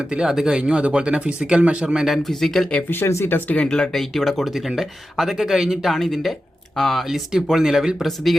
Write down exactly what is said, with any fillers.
അത് കഴിഞ്ഞു. അതുപോലെ തന്നെ physical measurement and physical efficiency test കഴിഞ്ഞിട്ടുള്ള ഡേറ്റ് ഇവിടെ കൊടുത്തിട്ടുണ്ട്. അതൊക്കെ കഴിഞ്ഞിട്ടാണ് ഇതിൻ്റെ ലിസ്റ്റ് ഇപ്പോൾ നിലവിൽ പ്രസിദ്ധീകരിച്ചത്.